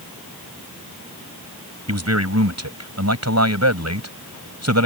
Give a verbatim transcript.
He was very rheumatic and liked to lie abed late, so that